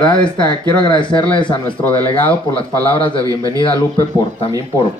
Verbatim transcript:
Esta, quiero agradecerles a nuestro delegado por las palabras de bienvenida, Lupe, por también por